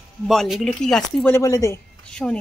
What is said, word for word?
বল এগুলো কি গাছ তুই বলে বলে দে শুনি।